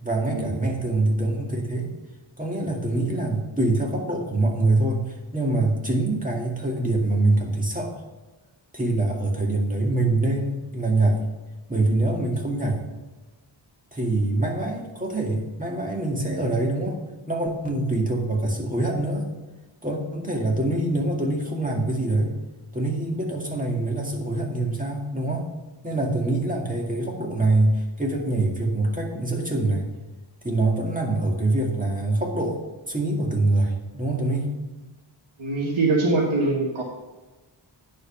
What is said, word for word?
Và ngay cả mẹ Tường thì Tường cũng thấy thế. Có nghĩa là Tường nghĩ là tùy theo góc độ của mọi người thôi, nhưng mà chính cái thời điểm mà mình cảm thấy sợ thì là ở thời điểm đấy mình nên là nhảy. Bởi vì nếu mình không nhảy thì mãi mãi có thể mãi mãi mình sẽ ở đấy, đúng không? Nó còn tùy thuộc vào cả sự hối hận nữa. Có thể là tôi nghĩ nếu mà tôi nghĩ không làm cái gì đấy, tôi nghĩ biết đâu sau này mới là sự hối hận thì làm sao, đúng không? Nên là tôi nghĩ là cái cái góc độ này, cái việc nhảy việc một cách giữa chừng này thì nó vẫn nằm ở cái việc là góc độ suy nghĩ của từng người, đúng không Tony? Ừ, thì nói chung là từng có